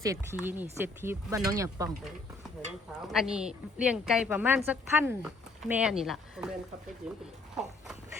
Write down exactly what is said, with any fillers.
เศรษฐีนี่เศรษฐีบ้านน้องอย่าป่องอันนี้เลี้ยงไก่ประมาณสักพันแม่นี่ล่ะ